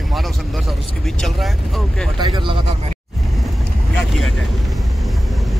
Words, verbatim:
मानव संघर्ष और उसके बीच चल रहा है। okay. और टाइगर लगातार क्या किया जाए।